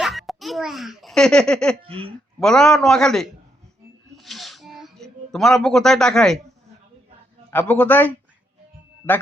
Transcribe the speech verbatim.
বলো নোয়াখালী। তোমার আব্বু কোথায়? ঢাকায়। আব্বু কোথায়?